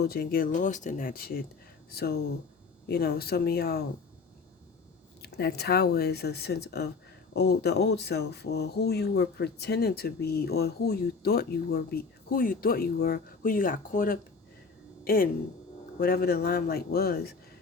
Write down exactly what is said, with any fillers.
and get lost in that shit. So, you know, some of y'all, that tower is a sense of old, the old self, or who you were pretending to be, or who you thought you were be, who you thought you were, who you got caught up in, whatever the limelight was.